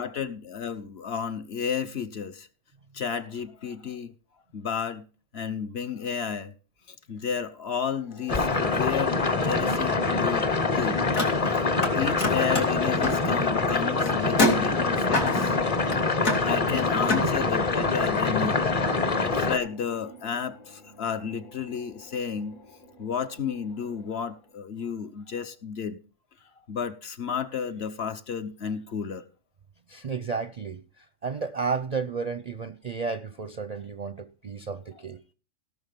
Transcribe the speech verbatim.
started uh, on A I features, ChatGPT, Bard, and Bing A I. They're all these weird jealousy do too. Each A I releases com- comes with little flex. I can answer that better than you. It's like the apps are literally saying, "Watch me do what uh, you just did," but smarter, the faster, and cooler. Exactly. And the apps that weren't even A I before suddenly want a piece of the cake.